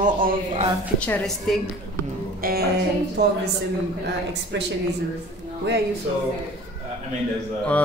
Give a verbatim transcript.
of uh, futuristic and Fauvism, uh, expressionism. Where are you from? So, uh, I mean, there's a